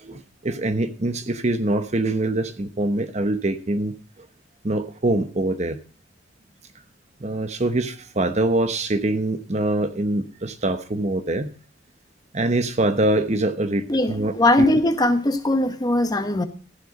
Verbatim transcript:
If any means if he's not feeling well, just inform me. I will take him no, home over there. Uh, so his father was sitting uh, in the staff room over there, and his father is a, a ret- Yeah. uh, Why did he come to school if he was unwell?